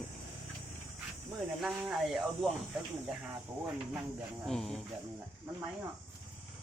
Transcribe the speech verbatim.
มื่อน่ะนั่งไอเอาดวงแล้วมันจะหาตัวนั่งเดือดเดือดนี่แหละมันไหมเนาะ